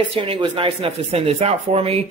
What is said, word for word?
Tuning was nice enough to send this out for me.